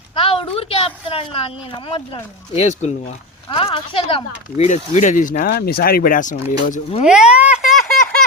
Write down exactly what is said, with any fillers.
కావుడు ఊరికే చెప్తున్నాడు నేను నమ్మొద్దున్నాను. ఏ స్కూల్ నువ్వా? అక్షరధామ్. వీడియో వీడియో తీసినా మీ సారికి పెడేస్తాను ఈరోజు.